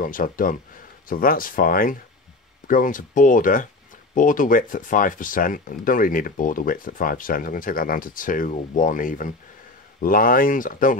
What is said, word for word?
once I've done. So that's fine. Go on to border. Border width at five percent. I don't really need a border width at five percent. I'm going to take that down to two or one even. Lines. I don't